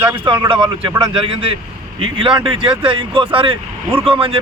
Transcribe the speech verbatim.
స్థాపిస్తామని కూడా వాళ్ళు చెప్పడం జరిగింది. ఇలాంటివి చేస్తే ఇంకోసారి ఊరుకోమని చెప్పి